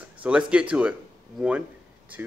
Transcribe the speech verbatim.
So let's get to it. One, two.